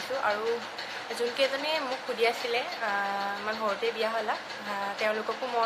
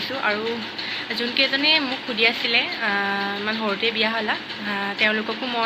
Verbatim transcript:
আৰু যোনকেইজনে মোক সুধি আছিলে ইমান সৰুতে বিয়া হ'লা তেওঁলোককো মই